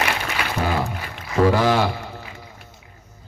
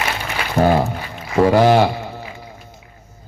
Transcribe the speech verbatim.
हा पोरा